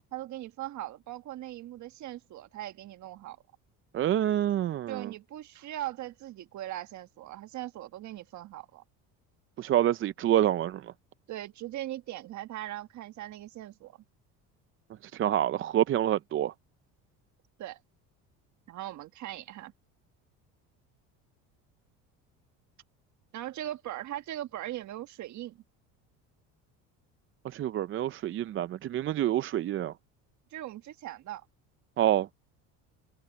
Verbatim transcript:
他都给你分好了，包括那一幕的线索他也给你弄好了。嗯，就你不需要再自己归纳线索了，他线索都给你分好了，不需要再自己折腾了是吗？对，直接你点开它，然后看一下那个线索，就挺好的，和平了很多。对，然后我们看一眼哈，然后这个本儿，它这个本儿也没有水印。哦，这个本儿没有水印版本，这明明就有水印啊。这是我们之前的。哦。